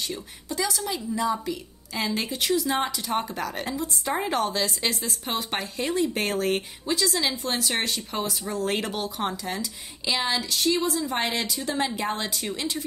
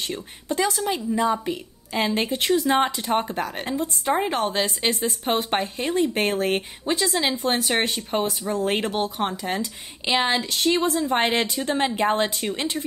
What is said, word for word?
issue, but they also might not be, and they could choose not to talk about it. And what started all this is this post by Haley Bailey, which is an influencer. She posts relatable content, and she was invited to the Met Gala to interview